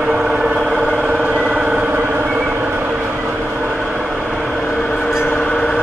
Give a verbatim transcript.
(no speech)